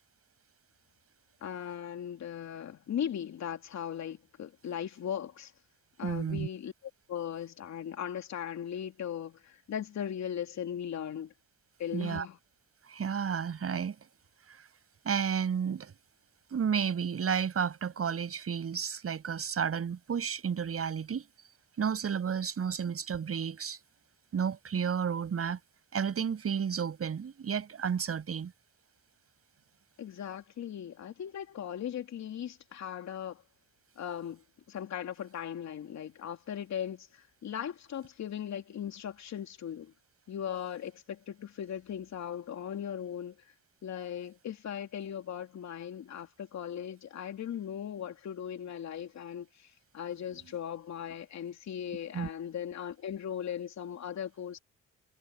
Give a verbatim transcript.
And uh, maybe that's how like uh, life works. Uh, Mm, we live first and understand later. That's the real lesson we learned till yeah, now. yeah, right. And maybe life after college feels like a sudden push into reality. No syllabus, no semester breaks, no clear roadmap. Everything feels open, yet uncertain. Exactly. I think like college at least had a um some kind of a timeline. Like after it ends, life stops giving like instructions to you. You are expected to figure things out on your own. Like if I tell you about mine after college, I didn't know what to do in my life and I just dropped my M C A and then uh, enroll in some other course